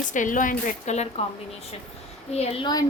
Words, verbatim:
Yellow and red colour combination. ఈ yellow and